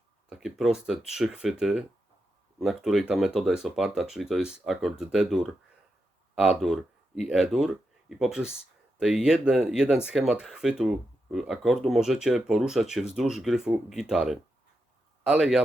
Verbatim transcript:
takie proste trzy chwyty, na której ta metoda jest oparta, czyli to jest akord D-dur, A-dur i E-dur. I poprzez ten jeden, jeden schemat chwytu akordu możecie poruszać się wzdłuż gryfu gitary. Ale ja